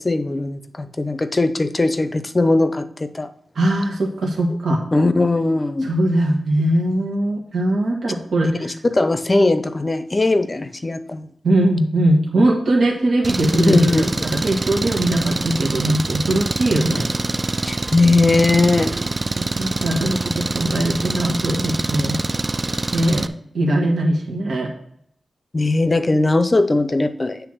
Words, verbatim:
安いもので使ってなんかちょいちょいちょいちょい別のもの買ってた。ああ、そっかそっか。うん。そうだよね。なんだこれ。一玉がせんえんとかね、ええー、みたいな日があったの。うんうん。ほんとね、テレビでそれ、店頭では見なかったけど、なんか恐ろしいよね。ねえ。なんか、あのこと考えるとな、そうですね。ね、いられないしね。ねえ、だけど直そうと思ったらやっぱり